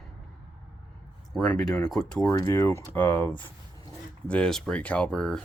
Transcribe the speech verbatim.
we're going to be doing a quick tool review of this brake caliper